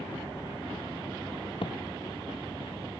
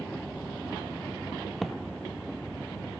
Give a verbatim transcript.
(no speech)